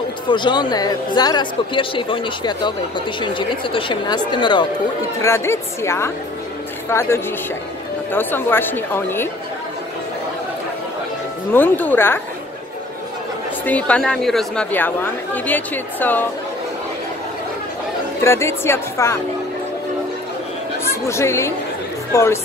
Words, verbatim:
Utworzone zaraz po pierwszej wojnie światowej, po tysiąc dziewięćset osiemnastym roku i tradycja trwa do dzisiaj. No to są właśnie oni w mundurach. Z tymi panami rozmawiałam i wiecie co? Tradycja trwa. Służyli w Polsce.